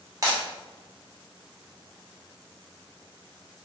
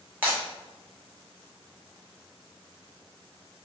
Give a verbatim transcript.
(no speech)